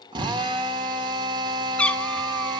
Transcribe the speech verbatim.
(no speech)